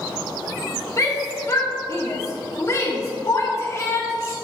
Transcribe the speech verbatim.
(no speech)